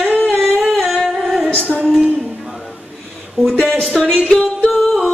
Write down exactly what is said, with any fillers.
Ούτε στον ίδιο του